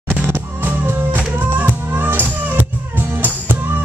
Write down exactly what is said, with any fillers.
(no speech)